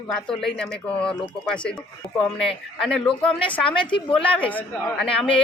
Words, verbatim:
વાતો લઈને અમે લોકો પાસે લોકો અમને અને લોકો અમને સામેથી બોલાવે છે અને અમે